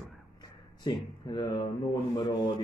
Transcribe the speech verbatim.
Sì, il nuovo numero di